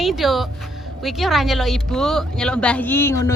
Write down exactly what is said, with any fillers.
Ini do, wiki ora nyelok ibu, nyelok mbah yi ngono